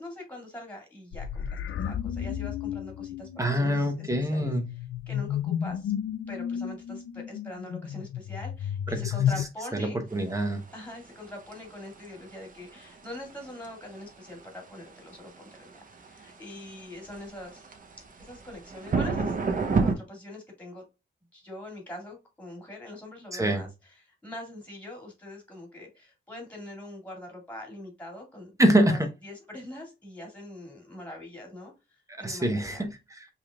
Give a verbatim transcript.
no sé cuándo salga y ya compraste una cosa, y así vas comprando cositas para Ah, ocasiones especiales okey. que nunca ocupas, pero precisamente estás espe esperando la ocasión especial y se Precisas que sea la contrapone oportunidad. ajá, y se contrapone con esta ideología de que no necesitas una ocasión especial para ponértelo, solo póntelo y ya. Y son esas esas conexiones, bueno, esas contraposiciones que tengo yo en mi caso como mujer, en los hombres lo veo Sí. más más sencillo, ustedes como que pueden tener un guardarropa limitado con unas diez prendas y hacen maravillas, ¿no? En su Así. mayoría.